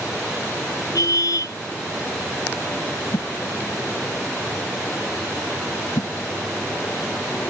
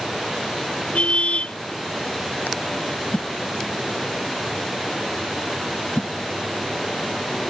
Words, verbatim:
(no speech)